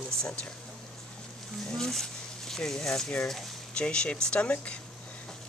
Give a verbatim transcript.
in the center. Okay. Mm-hmm. Here you have your J-shaped stomach